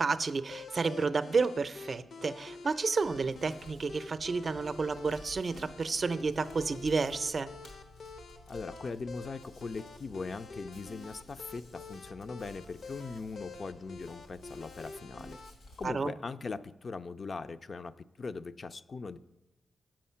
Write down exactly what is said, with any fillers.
facili sarebbero davvero perfette, ma ci sono delle tecniche che facilitano la collaborazione tra persone di età così diverse? Allora, quella del mosaico collettivo e anche il disegno a staffetta funzionano bene perché ognuno può aggiungere un pezzo all'opera finale. Comunque, Chiaro? anche la pittura modulare, cioè una pittura dove ciascuno